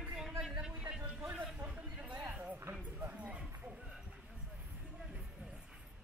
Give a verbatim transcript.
생각이다 보니까 저 저기로 더 던지는 거야.